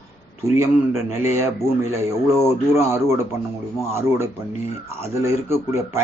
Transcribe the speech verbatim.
துரியம்ன்ற நிலையை பூமியில் எவ்வளோ தூரம் அறுவடை பண்ண முடியுமோ அறுவடை பண்ணி அதில் இருக்கக்கூடிய ப